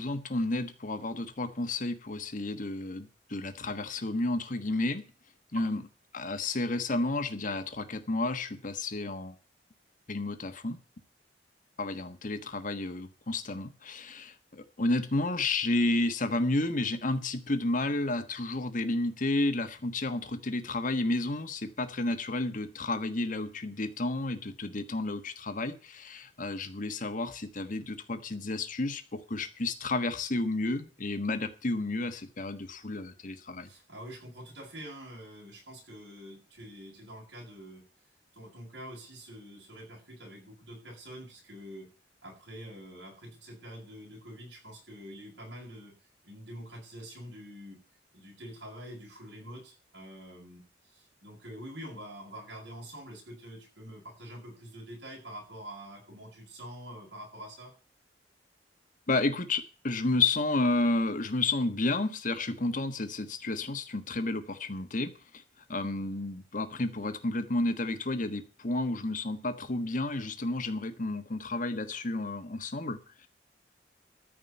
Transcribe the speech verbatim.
besoin de ton aide pour avoir deux trois conseils pour essayer de de la «traverser au mieux» entre guillemets. Hem, assez récemment, je vais dire il y a trois quatre mois, je suis passé en remote à fond, travailler en télétravail, heu, constamment. Heu, honnêtement, j'ai ça va mieux, mais j'ai un petit peu de mal à toujours délimiter la frontière entre télétravail et maison. C'est pas très naturel de travailler là où tu te détends et de te détendre là où tu travailles. Heu, je voulais savoir si tu avais deux trois petites astuces pour que je puisse traverser au mieux et m'adapter au mieux à cette période de full, heu, télétravail. Ah oui, je comprends tout à fait, hein, heu, je pense que tu es tu es dans le cas de ton ton cas aussi se se répercute avec beaucoup d'autres personnes puisque après, heu, après toute cette période de de covid, je pense qu'il y a eu pas mal de une démocratisation du du télétravail et du full remote. Hem, donc heu, oui, oui, on va on va regarder ensemble. Est-ce que te tu peux me partager un peu plus de détails par rapport à comment tu te sens, heu, par rapport à ça? Bah, écoute, je me sens, heu, je me sens bien, c'est-à-dire que je suis content de cette cette situation, c'est une très belle opportunité. Hem, après pour être complètement honnête avec toi, il y a des points où je me sens pas trop bien et justement j'aimerais qu'on qu'on travaille là-dessus, heu, ensemble.